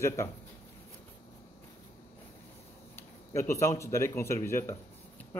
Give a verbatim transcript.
Servilleta. Estos sándwiches daré con servilleta.